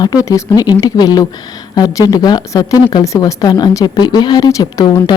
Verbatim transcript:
Auto తీసుకుని ఇంటికి వెళ్ళు, అర్జెంటుగా సత్యని కలిసి వస్తాను అని చెప్పి విహారీ చెప్తూ ఉంటారు.